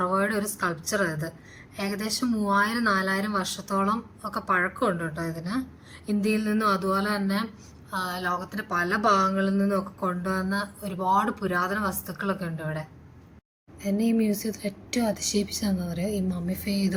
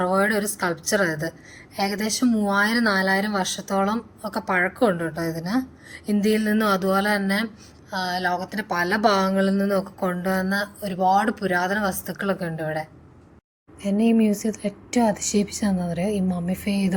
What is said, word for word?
ഫറോയുടെ ഒരു സ്കൾപ്ചർ ഇത്. ഏകദേശം മൂവായിരം നാലായിരം വർഷത്തോളം ഒക്കെ പഴക്കമുണ്ട് കേട്ടോ ഇതിന്. ഇന്ത്യയിൽ നിന്നും അതുപോലെ തന്നെ ലോകത്തിന്റെ പല ഭാഗങ്ങളിൽ നിന്നും ഒക്കെ കൊണ്ടുവന്ന ഒരുപാട് പുരാതന വസ്തുക്കളൊക്കെ ഉണ്ട് ഇവിടെ. എന്നെ ഈ മ്യൂസിയത്തിൽ ഏറ്റവും അതിശയിപ്പിച്ചതെന്ന് പറയുക ഈ മമ്മിഫൈ ചെയ്ത